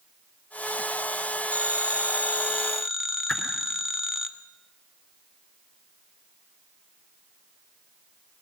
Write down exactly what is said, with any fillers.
(no speech)